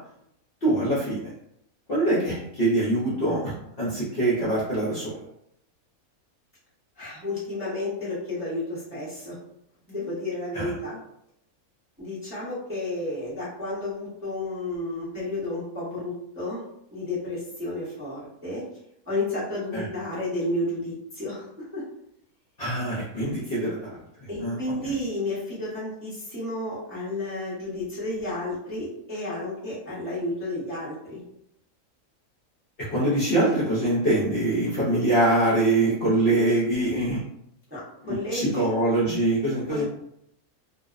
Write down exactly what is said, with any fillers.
tu alla fine, quando è che chiedi aiuto anziché cavartela da solo? Ultimamente lo chiedo aiuto spesso, devo dire la verità. Diciamo che da quando ho avuto un periodo un po' brutto, di depressione forte, ho iniziato a Eh. dubitare del mio giudizio. Ah, e quindi chiedere ad altri. E Ah, okay. quindi mi affido tantissimo al giudizio degli altri e anche all'aiuto degli altri. E quando dici altri cosa intendi? Familiari, colleghi, No, mhmm, colleghi psicologi, cosa cosa